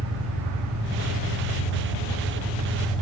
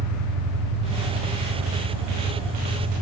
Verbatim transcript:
(no speech)